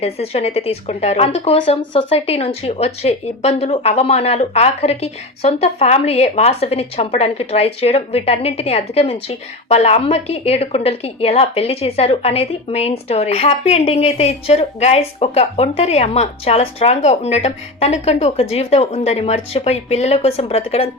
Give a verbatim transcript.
Decision అయితే తీసుకుంటారు. అందుకోసం సొసైటీ నుంచి వచ్చే ఇబ్బందులు, అవమానాలు, ఆఖరికి సొంత ఫ్యామిలీయే వాసవిని చంపడానికి ట్రై చేయడం, వీటన్నింటిని అధిగమించి వాళ్ళ అమ్మకి ఏడుకొండలకి ఎలా పెళ్లి చేశారు అనేది మెయిన్ స్టోరీ. హ్యాపీ ఎండింగ్ అయితే ఇచ్చారు గైస్. ఒక ఒంటరి అమ్మ చాలా స్ట్రాంగ్ గా ఉండటం, తనకంటూ ఒక జీవితం ఉందని మర్చిపోయి పిల్లల కోసం బ్రతకడం